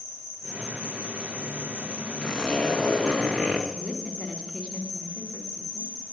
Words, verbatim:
With that education is benefit for people.